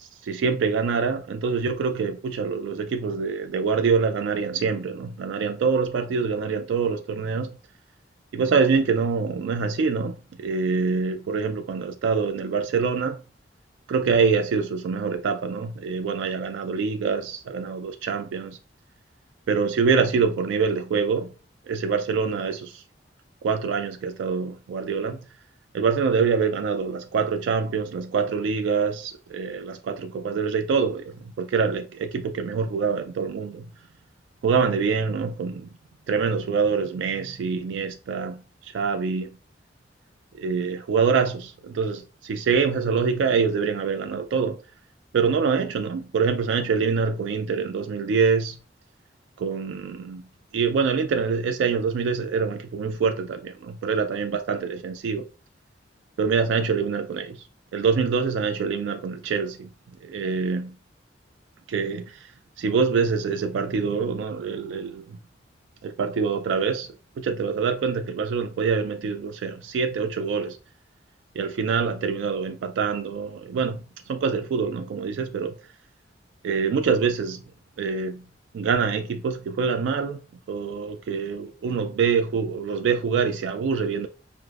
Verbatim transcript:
si siempre ganara, entonces yo creo que pucha, los, los equipos de, de Guardiola ganarían siempre, ¿no? Ganarían todos los partidos, ganarían todos los torneos. Y vos sabes bien que no, no es así, ¿no? Eh, por ejemplo, cuando ha estado en el Barcelona, creo que ahí ha sido su, su mejor etapa, ¿no? Eh, bueno, haya ganado ligas, ha ganado dos Champions, pero si hubiera sido por nivel de juego, ese Barcelona, esos cuatro años que ha estado Guardiola, el Barcelona debería haber ganado las cuatro Champions, las cuatro ligas, eh, las cuatro Copas del Rey, todo, porque era el equipo que mejor jugaba en todo el mundo. Jugaban de bien, ¿no? Con tremendos jugadores, Messi, Iniesta, Xavi, eh, jugadorazos. Entonces, si seguimos esa lógica, ellos deberían haber ganado todo, pero no lo han hecho, ¿no? Por ejemplo, se han hecho eliminar con Inter en dos mil diez, con... Y bueno, el Inter ese año, dos mil diez, era un equipo muy fuerte también, ¿no? Pero era también bastante defensivo. Pero mira, se han hecho eliminar con ellos. El dos mil doce se han hecho eliminar con el Chelsea. Eh, que si vos ves ese, ese partido, ¿no? el, el, el partido otra vez, escucha, te vas a dar cuenta que el Barcelona podía haber metido, no sé, siete, ocho goles. Y al final ha terminado empatando. Bueno, son cosas del fútbol, ¿no? Como dices, pero eh, muchas veces eh, ganan equipos que juegan mal, o que uno ve, los ve jugar y se aburre viendo